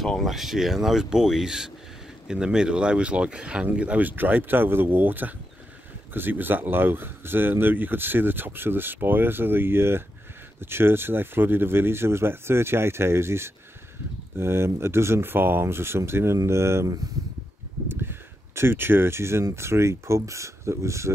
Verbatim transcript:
time last year, and those buoys in the middle, they was like hanging, they was draped over the water because it was that low. And you could see the tops of the spires of the uh, the church, and they flooded the village. There was about thirty-eight houses, um, a dozen farms or something, and um, two churches and three pubs that was uh,